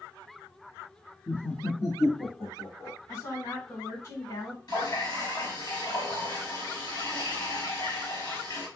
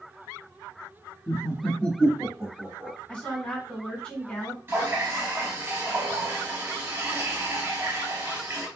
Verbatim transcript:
I saw that the lurching gallop.